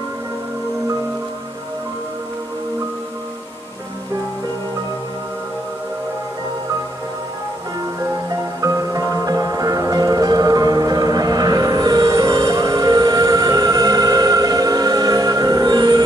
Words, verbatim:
(no speech)